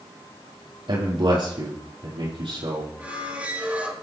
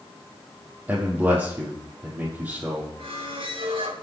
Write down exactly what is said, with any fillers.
Heaven bless you and make you so.